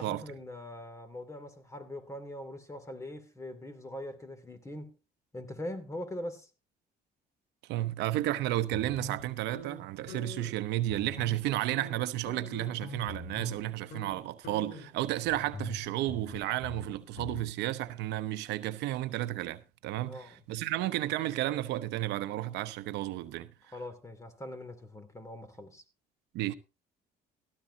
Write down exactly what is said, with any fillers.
اشرح من آه، موضوع مثلا حرب اوكرانيا وروسيا وصل لايه في بريف صغير كده في دقيقتين. انت فاهم، هو كده بس. فاهمك. على فكرة احنا لو اتكلمنا ساعتين ثلاثة عن تأثير السوشيال ميديا اللي احنا شايفينه علينا احنا بس، مش هقول لك اللي احنا شايفينه على الناس او اللي احنا شايفينه على الأطفال او تأثيرها حتى في الشعوب وفي العالم وفي الاقتصاد وفي السياسة، احنا مش هيكفينا يومين ثلاثة كلام. تمام. اه بس احنا ممكن نكمل كلامنا في وقت تاني بعد ما اروح اتعشى كده واظبط الدنيا. خلاص ماشي، هستنى منك تليفونك لما اول ما تخلص. بيه.